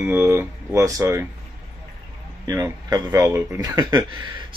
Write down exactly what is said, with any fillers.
the less I, you know, have the valve open.